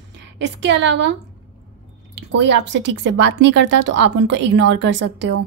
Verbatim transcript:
इसके अलावा कोई आपसे ठीक से बात नहीं करता तो आप उनको इग्नोर कर सकते हो।